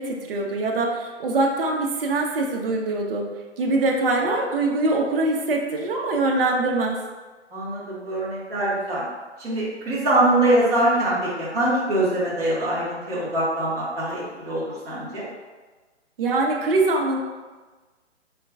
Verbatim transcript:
titriyordu ya da uzaktan bir siren sesi duyuluyordu gibi detaylar duyguyu okura hissettirir ama yönlendirmez. Anladım, bu örnekler güzel. Şimdi kriz anında yazarken peki hangi gözleme dayalı ayrıntıya odaklanmak daha etkili olur sence? Yani kriz anı